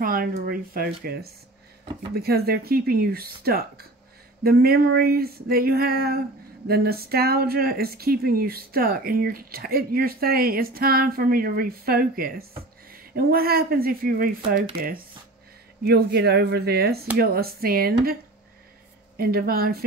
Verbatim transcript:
trying to refocus because they're keeping you stuck. The memories that you have, the nostalgia is keeping you stuck, and you're you're saying it's time for me to refocus. And what happens if you refocus? You'll get over this. You'll ascend in divine